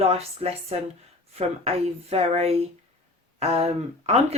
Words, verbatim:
life's lesson from a very, um, I'm going